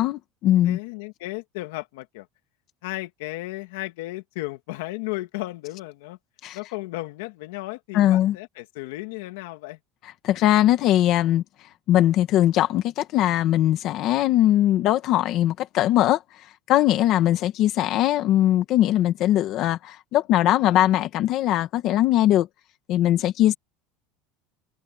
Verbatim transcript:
Ừm. Thế những cái trường hợp mà, kiểu, hai cái hai cái trường phái nuôi con đấy mà nó nó không đồng nhất với nhau ấy, thì bạn Ừ. sẽ phải xử lý như thế nào vậy? Thật ra nó thì, ờm, mình thì thường chọn cái cách là mình sẽ, ưm, đối thoại một cách cởi mở. Có nghĩa là mình sẽ chia sẻ, ừm, cái nghĩa là mình sẽ lựa lúc nào đó mà ba mẹ cảm thấy là có thể lắng nghe được thì mình sẽ chia